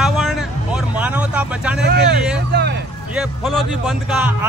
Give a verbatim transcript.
पर्यावरण और मानवता बचाने के लिए ये फलोदी बंद का